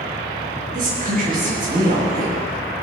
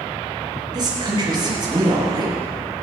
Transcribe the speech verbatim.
This country suits me all right.